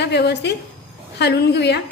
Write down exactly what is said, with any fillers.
व्यवस्थित हलवून घेऊया।